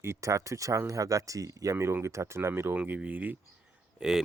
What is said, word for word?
itatu canke hagati ya mirongo itatu na mirongo ibiri.